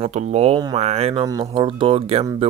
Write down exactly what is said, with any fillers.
ورحمة الله. معانا النهاردة جنب